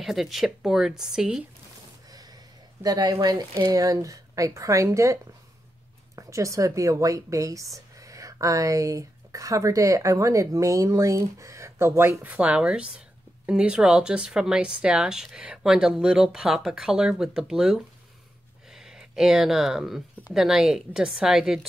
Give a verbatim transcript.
I had a chipboard C that I went and I primed it just so it'd be a white base. I covered it. I wanted mainly the white flowers, and these were all just from my stash. I wanted a little pop of color with the blue. And um, then I decided